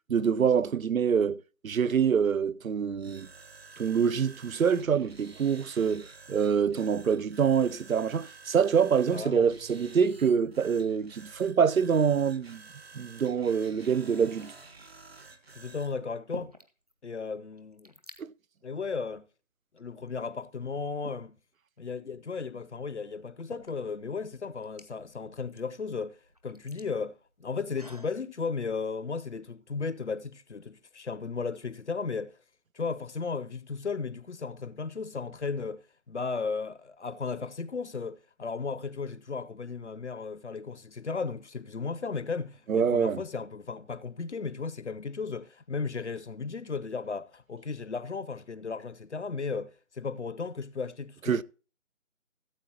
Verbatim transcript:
de devoir entre guillemets, heu, gérer, heu, ton ton logis tout seul, tu vois? Donc tes courses, heu heu, ton emploi du temps et cetera machin. Ça, tu vois, par exemple, c'est des Carrément. responsabilités que tu as, heu, qui te font passer dans dans, heu, le game de l'adulte. Je suis totalement d'accord avec toi et hem et ouais, heu, le premier appartement, hem, il y a il y a tu vois, il y a pas enfin, ouais, il y a il y a pas que ça, tu vois? Heu, mais ouais, c'est ça, enfin, ça ça entraîne plusieurs choses, heu, comme tu dis, heu, en fait, c'est des trucs basiques, tu vois? Mais heu, moi, c'est des trucs tout bêtes, bah, tu sais, tu te toi, tu te fichais un peu de moi là-dessus et cetera, mais tu vois, forcément, heu, vivre tout seul, mais du coup, ça entraîne plein de choses. Ça entraîne, heu, bah, heu, apprendre à faire ses courses, heu. Alors moi, après, tu vois, j'ai toujours accompagné ma mère, heu, faire les courses et cetera, donc tu sais plus ou moins faire, mais quand même, Ouais, les ouais, premières ouais. fois, c'est un peu enfin, pas compliqué, mais tu vois, c'est quand même quelque chose. Même gérer son budget, tu vois? De dire: «Bah, OK, j'ai de l'argent, enfin, je gagne de l'argent et cetera, mais heu, c'est pas pour autant que je peux acheter tout ce que Que je